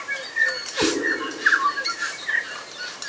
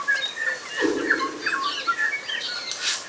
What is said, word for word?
(no speech)